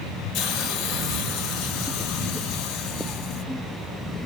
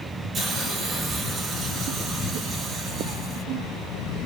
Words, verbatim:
(no speech)